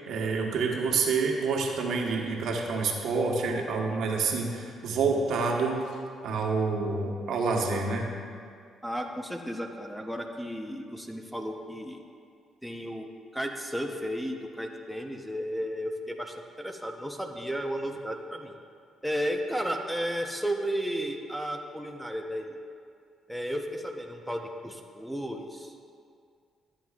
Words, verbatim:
É, eu creio que você gosta também de, de praticar um esporte, algo mais assim, voltado ao, ao lazer, né? Ah, com certeza, cara. Agora que você me falou que tem o kitesurf aí, do kite tennis, é, eu fiquei bastante interessado. Não sabia, é uma novidade para mim. É, cara, é, sobre a culinária daí, é, eu fiquei sabendo um tal de cuscuz.